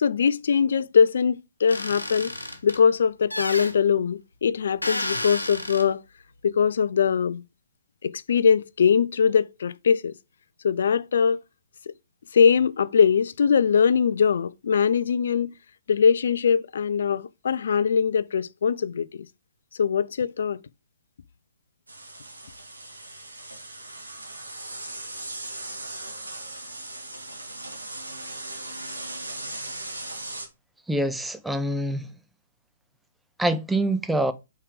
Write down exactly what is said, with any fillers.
So these changes doesn't uh, happen because of the talent alone. It happens because of uh, because of the experience gained through the practices. So that uh, s- same applies to the learning job, managing an relationship, and uh, or handling that responsibilities. So what's your thought? Yes, um, I think. Uh,